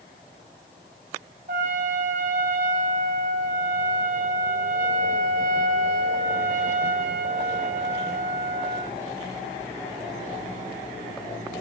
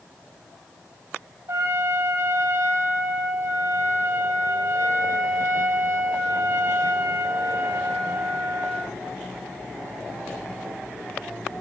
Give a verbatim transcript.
(no speech)